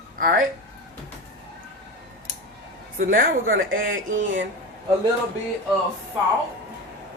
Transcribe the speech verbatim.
All right. So now we're going to add in a little bit of salt.